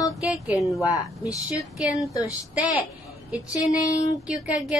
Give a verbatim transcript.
経験は未就験としていちねんきゅうかげつ